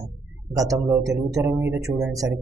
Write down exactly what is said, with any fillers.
గతంలో తెలుగు తెర మీద చూడని సరి